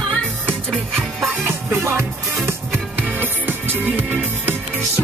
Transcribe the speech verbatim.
To be had by everyone. It's up to you.